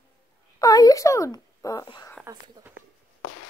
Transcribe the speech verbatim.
Oh, you're so... Oh, I forgot.